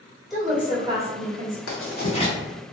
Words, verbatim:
Don't look so placid and pensive.